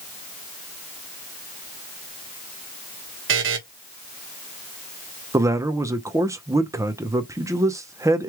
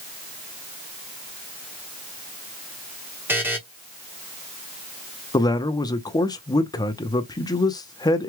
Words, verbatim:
The latter was a coarse woodcut of a pugilist's head